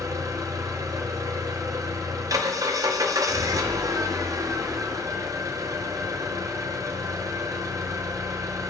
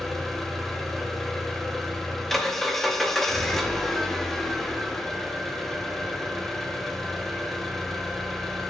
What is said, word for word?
(no speech)